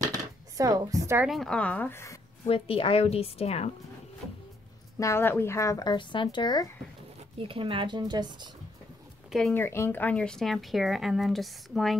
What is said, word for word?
So, starting off with the I O D stamp, now that we have our center, you can imagine just getting your ink on your stamp here and then just lying